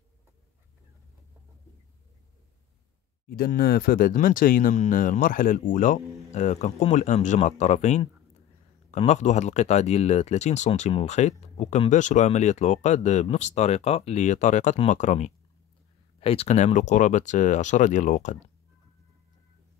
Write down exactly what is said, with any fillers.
إذا فبعد ما انتهينا من المرحلة الأولى كنقوموا الآن بجمع الطرفين. كناخذ واحد القطعة ديال ثلاثين سنتيم من الخيط وكنباشروا عملية العقاد بنفس الطريقة اللي هي طريقة المكرمي، حيث كنعملوا قرابة عشرة ديال العقد.